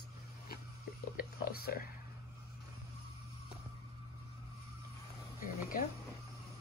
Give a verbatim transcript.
A little bit closer. There we go.